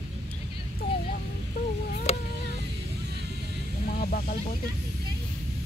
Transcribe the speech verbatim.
Tuwang-tuwa. Yung mga bakal bote.